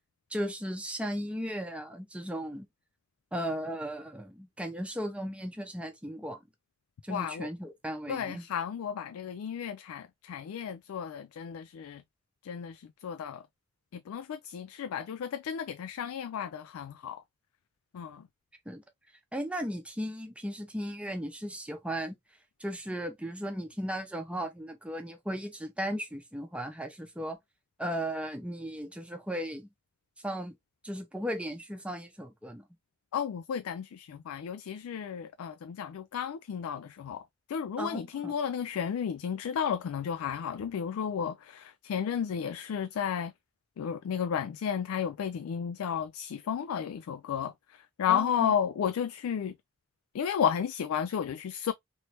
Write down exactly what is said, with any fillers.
就是像音乐啊这种，呃，感觉受众面确实还挺广的，就是哇，我全球范围对内。韩国把这个音乐产产业做的真的是真的是做到，也不能说极致吧，就是说他真的给它商业化的很好。嗯。是的，哎，那你听平时听音乐，你是喜欢，就是比如说你听到一首很好听的歌，你会一直单曲循环，还是说，呃，你就是会放，就是不会连续放一首歌呢？哦，我会单曲循环，尤其是呃，怎么讲，就刚听到的时候，就是如果你听多了那个旋律已经知道了，可能就还好。就比如说我前阵子也是在有那个软件，它有背景音叫起风了，有一首歌，然哦，后我就去，因为我很喜欢，所以我就去搜。